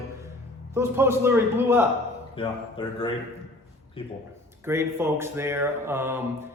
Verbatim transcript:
Those posts literally blew up. Yeah, they're great people. Great folks there. Um,